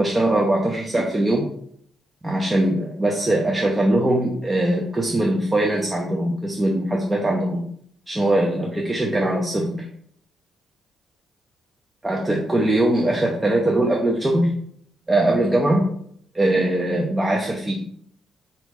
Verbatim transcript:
بشتغل أربعتاشر ساعة في اليوم عشان بس أشغل لهم آه، قسم الفاينانس عندهم، قسم المحاسبات عندهم، عشان هو الأبلكيشن كان على الصفر. قعدت كل يوم آخر ثلاثة دول قبل الشغل، آه، قبل الجامعة، آه، بعافر فيه.